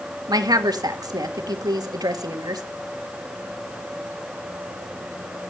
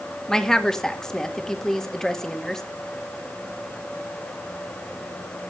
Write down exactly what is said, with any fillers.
My haversack, Smith, if you please, addressing a nurse.